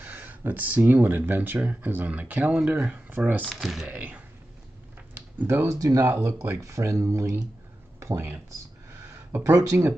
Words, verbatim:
Let's see what adventure is on the calendar for us today. Those do not look like friendly plants. Approaching a